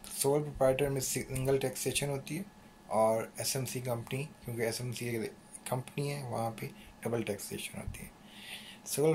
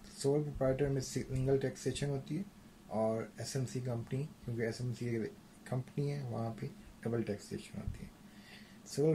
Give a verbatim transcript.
Sole proprietor में single taxation होती है, और एसएमसी कंपनी, क्योंकि एसएमसी कंपनी है, वहाँ पे डबल टैक्सेशन होती है। सोल